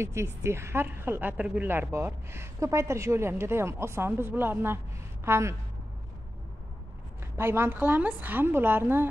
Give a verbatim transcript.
Tekisli har xil atirgullar bor. Ko'paytirish yo'li ham juda ham oson. Biz bularni ham payvand qilamiz, ham bularni